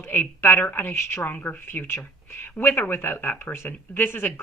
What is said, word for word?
a better and a stronger future. With or without that person, this is a